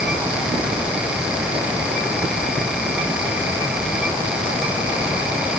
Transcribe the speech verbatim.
(no speech)